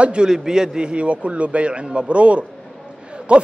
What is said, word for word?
الرجل بيده وكل بيع مبرور.